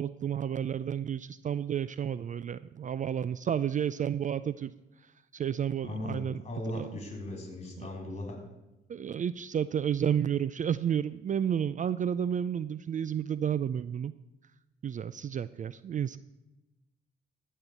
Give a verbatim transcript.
Baktığım haberlerden hiç İstanbul'da yaşamadım öyle havaalanı. Sadece Esenboğa, Atatürk. Şey Esenboğa Aman aynen. Allah düşürmesin İstanbul'a. Hiç zaten özenmiyorum, şey yapmıyorum. Memnunum. Ankara'da memnundum. Şimdi İzmir'de daha da memnunum. Güzel, sıcak yer. İnsan